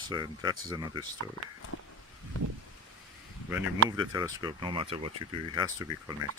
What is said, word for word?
and that is another story. When you move the telescope, no matter what you do, it has to be connected.